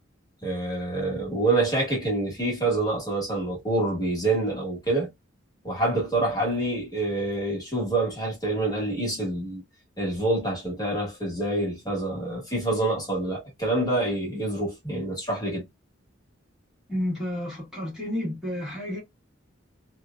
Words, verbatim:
آه، وانا شاكك ان في فازه ناقصه، مثلا موتور بيزن او كده. وحد اقترح قال لي آه، شوف بقى، مش عارف تقريبا قال لي قيس ال- الفولت عشان تعرف ازاي الفازه في فازه ناقصه ولا لا. الكلام ده ايه إيه ظروف يعني؟ اشرح لي كده. انت فكرتني بحاجة